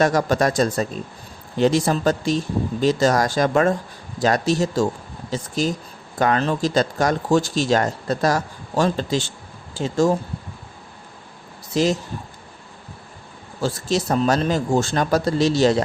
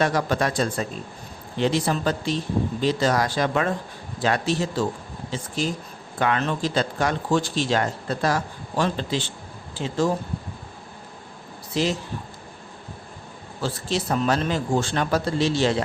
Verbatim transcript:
सत्ता का पता चल सके। यदि संपत्ति बेतहाशा बढ़ जाती है तो इसके कारणों की तत्काल खोज की जाए तथा उन प्रतिष्ठितों से उसके संबंध में घोषणा पत्र ले लिया जाए।